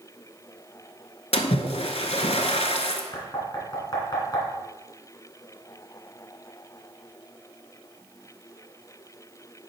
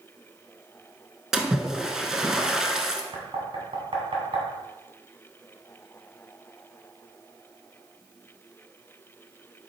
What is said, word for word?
(no speech)